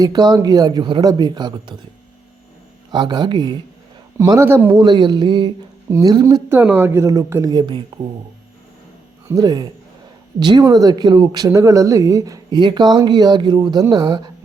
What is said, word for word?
ಏಕಾಂಗಿಯಾಗಿ ಹೊರಡಬೇಕಾಗುತ್ತದೆ. ಹಾಗಾಗಿ ಮನದ ಮೂಲೆಯಲ್ಲಿ ನಿರ್ಮಿತನಾಗಿರಲು ಕಲಿಯಬೇಕು. ಅಂದರೆ ಜೀವನದ ಕೆಲವು ಕ್ಷಣಗಳಲ್ಲಿ ಏಕಾಂಗಿಯಾಗಿರುವುದನ್ನು